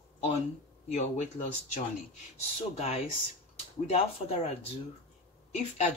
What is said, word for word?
on your weight loss journey. So guys, without further ado, if you are